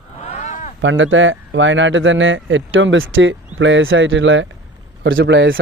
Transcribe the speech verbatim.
പണ്ടത്തെ വയനാട്ടിൽ തന്നെ ഏറ്റവും ബെസ്റ്റ് പ്ലേയേഴ്സ് ആയിട്ടുള്ള കുറച്ച് പ്ലേയേഴ്സ്